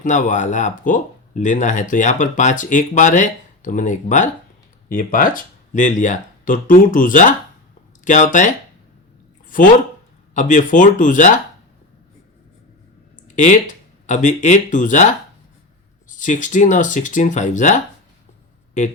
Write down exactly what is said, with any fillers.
कितना वाला आपको लेना है। तो यहाँ पर पाँच एक बार है तो मैंने एक बार ये पाँच ले लिया। तो टू टू जा क्या होता है फोर, अब ये फोर टू जा एट, अभी एट टू जा सिक्सटीन और सिक्सटीन फाइव जा